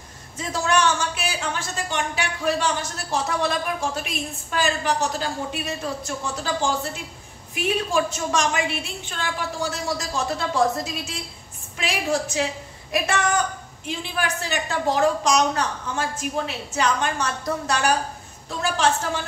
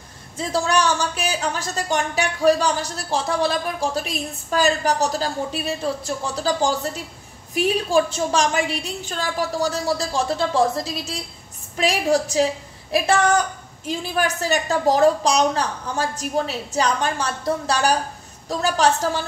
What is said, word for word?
যে তোমরা আমাকে আমার সাথে কন্ট্যাক্ট হয়ে বা আমার সাথে কথা বলার পর কতটা ইন্সপায়ার বা কতটা মোটিভেট হচ্ছ, কতটা পজিটিভ ফিল করছো, বা আমার রিডিং শোনার পর তোমাদের মধ্যে কতটা পজিটিভিটি স্প্রেড হচ্ছে, এটা ইউনিভার্সের একটা বড় পাওনা আমার জীবনের, যে আমার মাধ্যম দ্বারা তোমরা পাঁচটা মানুষ